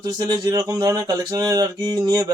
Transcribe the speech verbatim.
ছেলে যেরকম ধরনের কালেকশনের আর কি নিয়ে